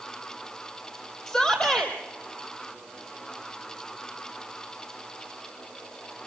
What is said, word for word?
Stop it!